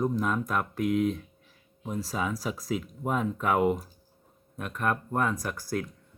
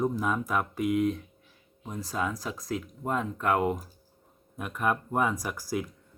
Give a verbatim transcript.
ลุ่มน้ำตาปีบนศาลศักดิ์สิทธิ์ว่านเก่านะครับว่านศักดิ์สิทธิ์